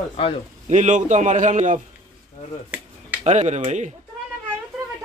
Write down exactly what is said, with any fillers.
आ जाओ। नहीं लोग तो हमारे सामने आप अरे करे भाई।